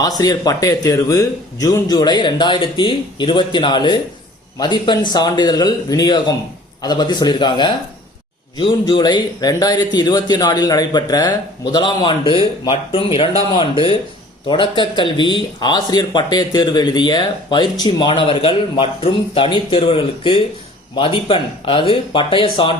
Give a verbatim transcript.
ஆசிரியர் பட்டய தேர்வு ஜூன் ஜூலை ரெண்டாயிரத்தி இருபத்தி நாலு மதிப்பெண் சான்றிதழ்கள் விநியோகம் அதை பத்தி சொல்லியிருக்காங்க. ஜூன் ஜூலை ரெண்டாயிரத்தி இருபத்தி நாலில் நடைபெற்ற முதலாம் ஆண்டு மற்றும் இரண்டாம் ஆண்டு தொடக்க கல்வி ஆசிரியர் பட்டய தேர்வு எழுதிய பயிற்சி மாணவர்கள் மற்றும் தனி தேர்வர்களுக்கு மதிப்பெண் அதாவது பட்டய சான்று